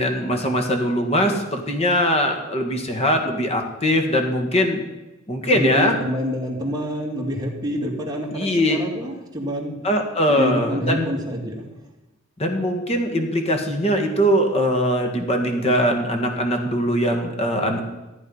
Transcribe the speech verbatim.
Dan masa-masa dulu Mas sepertinya lebih sehat, lebih aktif dan mungkin mungkin ya Iya, bermain dengan teman, lebih happy daripada anak-anak sekarang i lah, cuman di depan heeh, dan handphone saja. dan mungkin implikasinya itu, eee, dibandingkan anak-anak dulu yang, eee, an